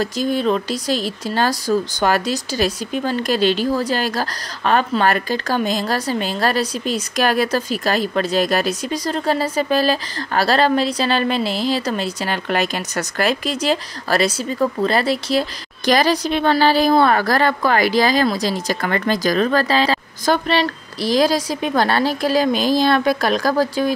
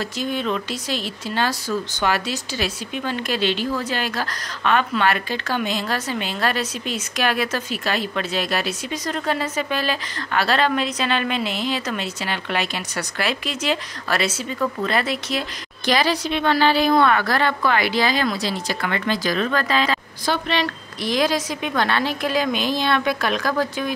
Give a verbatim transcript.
बची हुई रोटी से इतना स्वादिष्ट रेसिपी बनके रेडी हो जाएगा। आप मार्केट का महंगा से महंगा रेसिपी इसके आगे तो फीका ही पड़ जाएगा। रेसिपी शुरू करने से पहले अगर आप मेरी चैनल में नए हैं तो मेरी चैनल को लाइक एंड सब्सक्राइब कीजिए और रेसिपी को पूरा देखिए। क्या रेसिपी बना रही हूँ, अगर आपको आइडिया है मुझे नीचे कमेंट में ज़रूर बताएं। सो फ्रेंड, ये रेसिपी बनाने के लिए मैं यहाँ पे कल का बची हुई